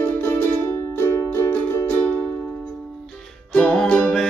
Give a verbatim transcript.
Home,